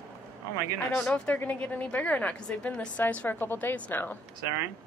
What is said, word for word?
Oh my goodness. I don't know if they're going to get any bigger or not, because they've been this size for a couple days now. Is that right?